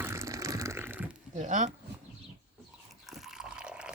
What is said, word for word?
de un.